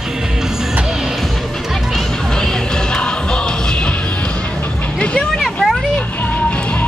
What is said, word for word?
You're doing it, Brody!